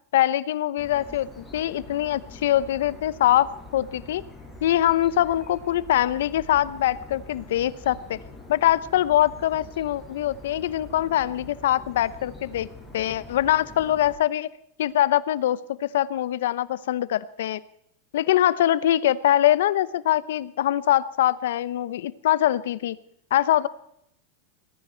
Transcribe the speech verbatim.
पहले की मूवीज ऐसी होती थी, इतनी अच्छी होती थी, इतनी साफ होती थी कि हम सब उनको पूरी फैमिली के साथ बैठ करके देख सकते। बट आजकल बहुत कम ऐसी मूवी होती है कि जिनको हम फैमिली के साथ बैठ करके देखते हैं, वरना आजकल लोग ऐसा भी है कि ज्यादा अपने दोस्तों के साथ मूवी जाना पसंद करते हैं। लेकिन हाँ चलो ठीक है, पहले ना जैसे था कि हम साथ साथ हैं, मूवी इतना चलती थी, ऐसा होता